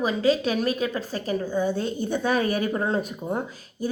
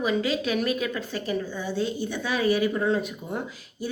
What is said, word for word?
ஒன்று ten meter per second, அதாவது இதை தான் எரிபொருள்னு வச்சுக்குவோம். இது